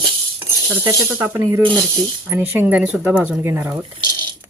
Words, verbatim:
तर त्याच्यातच आपण हिरवी मिरची आणि शेंगदाणे सुद्धा भाजून घेणार आहोत.